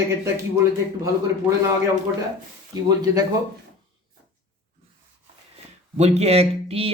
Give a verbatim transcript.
ব্র্যাকেটটা কি বলেছে একটু ভালো করে পড়ে নাও আগে অঙ্কটা কি বলছে দেখো। বলছি একটি